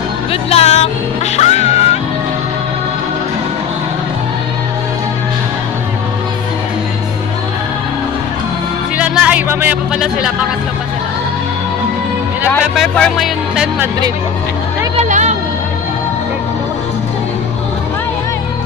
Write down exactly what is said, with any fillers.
Good luck! Sila na ay, mamaya pa pala sila, pangatlo pa sila. Nagpe-perform mo yung ten Madrid. Teka lang!